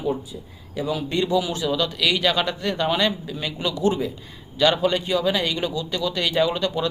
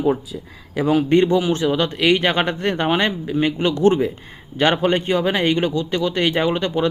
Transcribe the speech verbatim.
করছে এবং বীরভূম মুর্শিদাবাদ, অর্থাৎ এই জায়গাটাতে তার মানে মেঘগুলো ঘুরবে, যার ফলে কী হবে না, এইগুলো ঘুরতে ঘুরতে এই জায়গাগুলোতে পরে